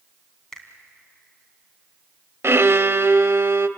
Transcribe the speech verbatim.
(no speech)